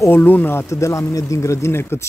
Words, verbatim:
o lună, atât de la mine din grădine cât